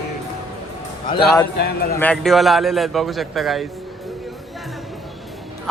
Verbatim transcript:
मॅकडीवाला आलेले आहेत बघू शकता गाईज.